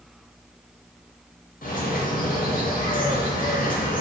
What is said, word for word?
(no speech)